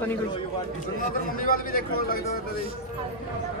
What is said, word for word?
नहीं कोई। मम्मी वाल भी देखो लगदा है